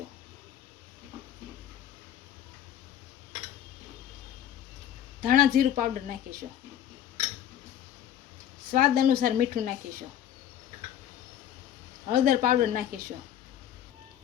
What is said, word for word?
ધાણા જીરું પાવડર નાખીશું. સ્વાદ અનુસાર મીઠું નાખીશું. હળદર પાવડર નાખીશું.